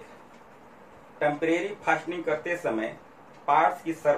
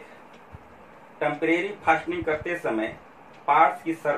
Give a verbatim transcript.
temporary fastening करते समय parts की